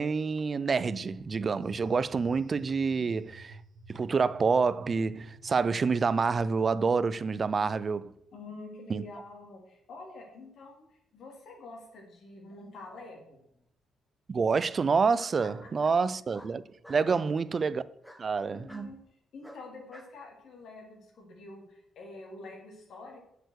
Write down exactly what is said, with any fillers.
nerd, digamos. Eu gosto muito de, de cultura pop, sabe? Os filmes da Marvel, eu adoro os filmes da Marvel. Ah, que legal. Olha, então você gosta de montar Lego? Gosto, nossa, nossa. Le- Lego é muito legal, cara. Ah, então, depois que, a- que o Lego descobriu é, o Lego histórico,